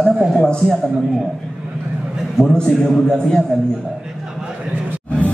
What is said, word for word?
Karena populasinya akan menua, bonus demografinya akan hilang.